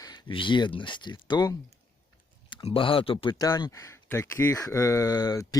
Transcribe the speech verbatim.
в єдності, то багато питань таких е,